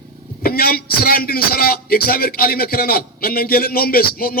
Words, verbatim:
እኛም ስራ እንድንሰራ የእግዚአብሔር ቃል ይመክረናል። መነንጌል ኖምቤስ